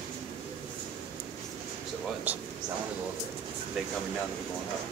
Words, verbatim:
So what? Sounded a little bit. They coming down and going up.